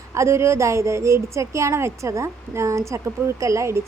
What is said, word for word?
അതൊരു ഇതായത് ഇടിച്ചക്കയാണ് വെച്ചത്, ചക്കപ്പുഴുക്കല്ല, ഇടിച്ച